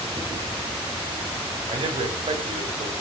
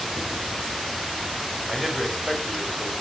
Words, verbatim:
I never expected it.